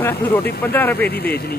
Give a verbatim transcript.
रोटी पंद्रह रुपए की बेचनी